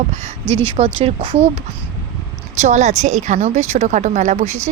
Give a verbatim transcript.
জিনিসপত্রের খুব চল আছে। এখানেও বেশ ছোটোখাটো মেলা বসেছে।